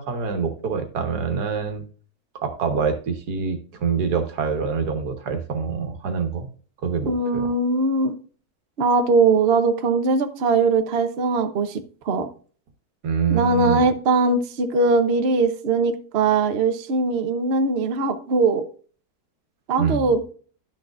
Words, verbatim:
하면 목표가 있다면은 아까 말했듯이 경제적 자유를 어느 정도 달성하는 거 그게 목표야. 음, 나도, 나도 경제적 자유를 달성하고 싶어. 나는 음, 일단 지금 일이 있으니까 열심히 있는 일 하고, 음, 나도